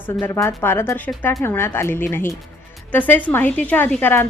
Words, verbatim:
संदर्भात पारदर्शकता ठेवण्यात आलेली नाही. तसेच माहितीच्या अधिकारांतर्गत